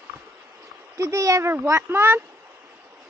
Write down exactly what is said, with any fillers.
Did they ever what, Mom?